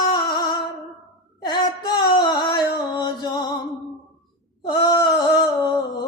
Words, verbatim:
এত আয়োজন ও